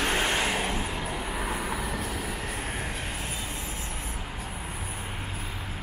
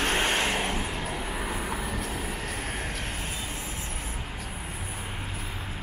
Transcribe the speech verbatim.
(no speech)